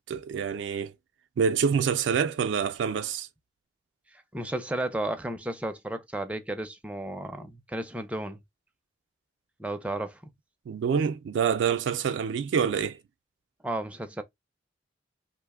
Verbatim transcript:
ت- يعني بتشوف مسلسلات ولا افلام بس؟ مسلسلات، اه آخر مسلسل اتفرجت عليه كان اسمه كان اسمه دون، لو تعرفه. دون ده ده مسلسل امريكي ولا ايه؟ اه مسلسل.